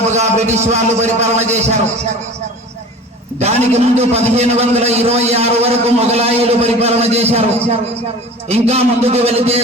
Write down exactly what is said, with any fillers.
British వాళ్ళు పరిపాలన చేశారు. దానికి ముందు పదిహేను వందల ఇరవై ఆరు వరకు మొఘలాయిలు పరిపాలన చేశారు. ఇంకా ముందుకు వెళితే